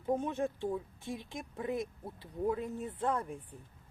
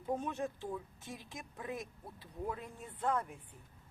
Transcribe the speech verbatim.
Поможе то тільки при утворенні завязей.